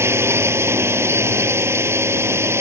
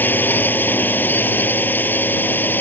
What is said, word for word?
(no speech)